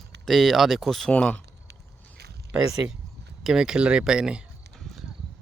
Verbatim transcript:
ਤੇ ਆਹ ਦੇਖੋ ਸੋਨਾ ਪੈਸੇ ਕਿਵੇਂ ਖਿਲਰੇ ਪਏ ਨੇ।